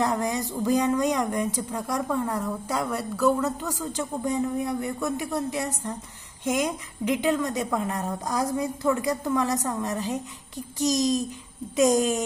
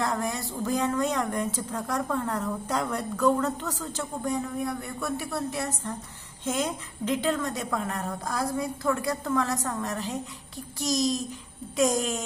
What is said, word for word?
ज्यावेळेस उभयान्वयी अव्ययांचे प्रकार पाहणार आहोत त्यावेळेस गौणत्व सूचक उभयान्वयी अव्यय कोणते कोणते असतात हे डिटेलमध्ये पाहणार आहोत. आज मी थोडक्यात तुम्हाला सांगणार आहे की की ते